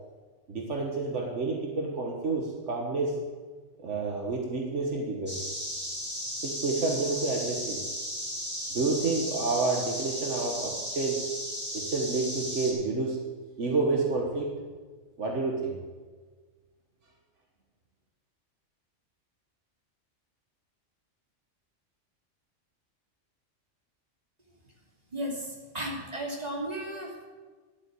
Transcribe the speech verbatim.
differences, but many people confuse calmness uh, with weakness in people, which pressure them to address it. Do you think our definition of strength itself needs to change, reduce ego-based conflict? What do you think? Yes, I strongly